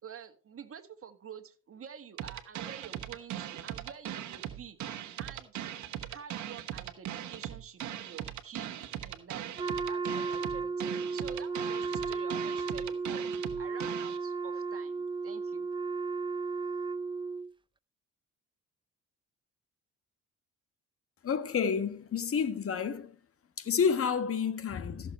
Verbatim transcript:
well, be grateful for growth where you are and where you're going to and where you will be. And hard work and dedication should be your key in life. That's what I'm going to tell you. So that was just the story I wanted to tell you before I ran out of time. Thank you. Okay, you see it live. You see how being kind